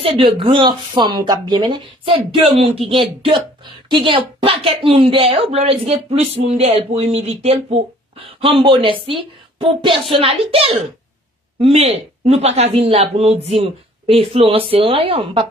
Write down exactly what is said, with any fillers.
c'est deux grands femmes qui bien mené, c'est deux monde qui gagne deux qui gagne paquet monde derrière, blanc le dire plus monde derrière pour humilité, pour hambonesi, pour personnalité. Mais nous pas qu'à venir là pour nous dire et Florence c'est rien,